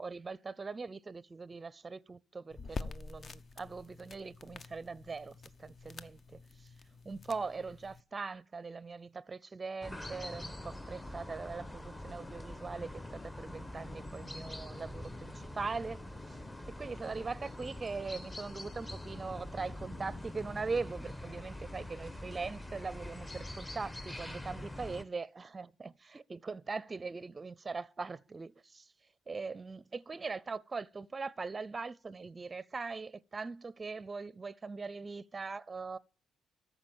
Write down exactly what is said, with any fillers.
ho ribaltato la mia vita e ho deciso di lasciare tutto perché non, non- avevo bisogno di ricominciare da zero sostanzialmente. Un po' ero già stanca della mia vita precedente, ero un po' stressata dalla produzione audiovisuale che è stata per vent'anni poi il mio lavoro principale. E quindi sono arrivata qui che mi sono dovuta un pochino tra i contatti che non avevo, perché ovviamente sai che noi freelance lavoriamo per contatti, quando cambi paese i contatti devi ricominciare a farteli. Ehm, E, quindi in realtà ho colto un po' la palla al balzo nel dire, sai, è tanto che vuoi, vuoi cambiare vita, eh,